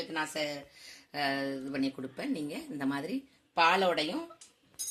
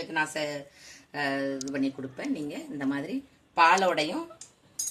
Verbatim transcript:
நான் இது பண்ணி கொடுப்பேன். நீங்கள் இந்த மாதிரி பாலோடையும்